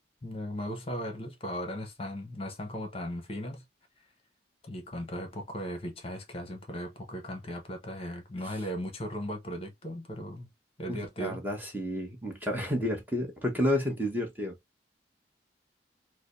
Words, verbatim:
Me me gusta verlos, pues ahora no están, no están como tan finos y con todo el poco de fichajes que hacen por el poco de cantidad de plata, eh, no se le ve mucho rumbo al proyecto, pero es La divertido. verdad, sí, mucha divertido. ¿Por qué lo sentís divertido?